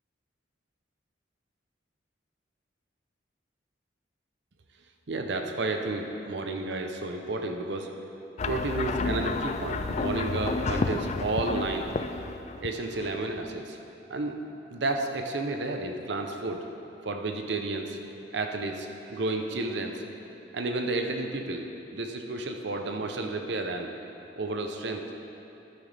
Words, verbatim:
Yeah, that's why I think Moringa is so important because protein is another key point. Moringa contains all nine essential amino acids, and that's extremely rare in plants' food for vegetarians, athletes, growing children, and even the elderly people. This is crucial for the muscle repair and overall strength.